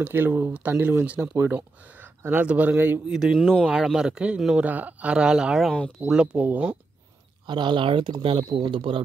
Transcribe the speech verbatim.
கீழே தண்ணியில் விழுந்துச்சுன்னா போயிடும். அதனால் இது பாருங்கள், இது இன்னும் ஆழமாக இருக்குது. இன்னும் ஒரு அரை ஆள் ஆழம் உள்ளே போவோம். அரை ஆள் ஆழத்துக்கு மேலே போவோம். இது பூரா